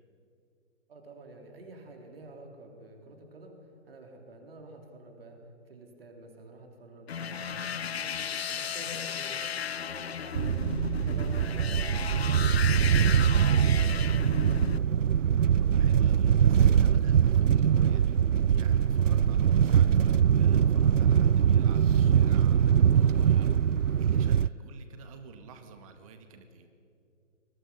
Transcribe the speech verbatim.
آه طبعًا، يعني أي حاجة ليها علاقة بكرة القدم أنا باحبها، إن أنا أروح أتفرّج بقى في الاستاد مثلًا، أروح أتفرّج حلو أوي، بس إحنا بدأنا في الهواية دي، يعني اتفرّجت على ماتش عجبك، اتفرّجت على حد بيلعب في الشارع عندك وأنت صغير، إيه اللي شدّك؟ قُل لي كده أول لحظة مع الهواية دي كانت إيه؟